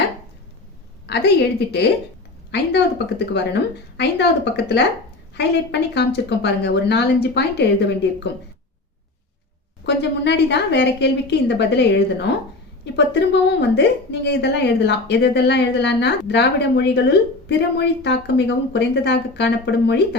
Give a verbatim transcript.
அதை எழுதிட்டு ஐந்தாவது பக்கத்துக்கு வரணும். ஐந்தாவது பக்கத்துல ஹைலைட் பண்ணி காமிச்சிருக்கோம் பாருங்க, ஒரு நாலஞ்சு பாயிண்ட் எழுத வேண்டியிருக்கும். கொஞ்சம் முன்னாடி தான் வேற கேள்விக்கு இந்த பதிலை எழுதணும். இப்போ திரும்பவும் வந்து நீங்க இதெல்லாம் எழுதலாம். எது எதெல்லாம் எழுதலாம்னா, திராவிட மொழிகளுள் பிற மொழி தாக்கம் மிகவும் குறைந்ததாக காணப்படும் மொழி